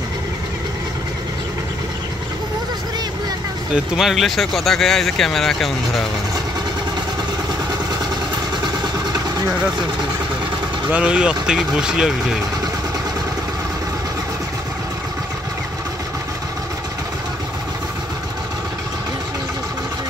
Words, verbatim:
তোমার এগুলোর সাথে কথা কয়ে যে ক্যামেরা কেমন ধরা হবে এবার ওই অর্থ থেকে বসিয়া ভিড়ে